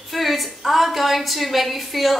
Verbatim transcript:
Foods are going to make you feel